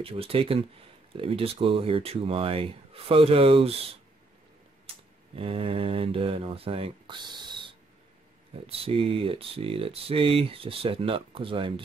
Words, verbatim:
picture was taken. Let me just go here to my photos, and uh, no thanks. Let's see, let's see, let's see. Just setting up because I'm